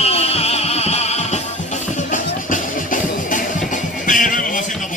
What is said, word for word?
(no speech)